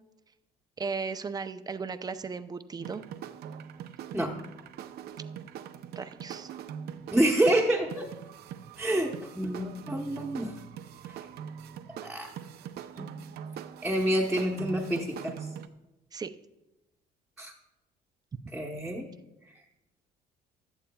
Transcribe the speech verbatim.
¿Es una, alguna clase de embutido? No. Rayos. no, no, no. ¿El mío tiene tiendas físicas? Sí. Ok.